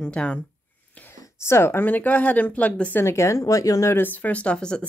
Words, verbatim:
down. So I'm going to go ahead and plug this in again. What you'll notice first off is that the